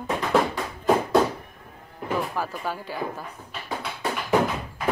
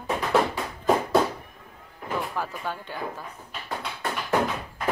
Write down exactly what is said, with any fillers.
Tuh, Pak tukangnya di atas.